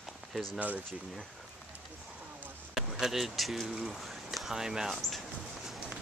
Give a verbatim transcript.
Here's another junior. We're headed to timeout.